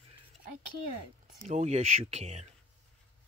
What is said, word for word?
I can't. Oh, yes, you can.